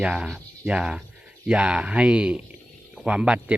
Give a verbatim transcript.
อย่าอย่าอย่าให้ความบาดเจ็บ